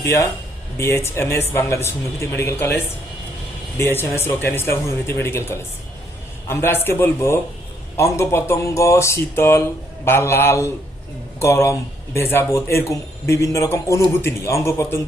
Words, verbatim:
দিয়া DHMS Bangladesh homeopathy medical college, DHMS রোকেয়ান ইসলাম homeopathy medical college. আমরা আজকে বলবো অঙ্গ প্রত্যঙ্গ শীতল বা লাল, গরম, ভেজা বোধ এরকম বিভিন্ন রকম অনুভূতি নিয়ে। অঙ্গ প্রত্যঙ্গ